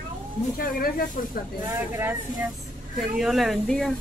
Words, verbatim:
Muchas gracias por su atención. Gracias. Que Dios le bendiga.